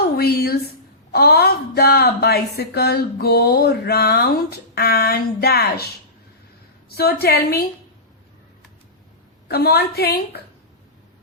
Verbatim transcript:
wheels of the bicycle go round and dash. So tell me, come on, think.